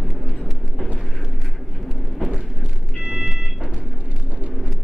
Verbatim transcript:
(no speech)